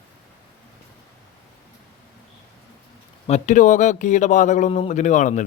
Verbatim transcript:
മറ്റ് രോഗ കീടബാധകളൊന്നും ഇതിന് കാണുന്നില്ല.